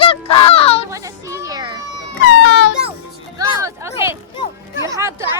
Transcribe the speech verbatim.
the goats. I want to see here. Goats. Goats. Okay. You have to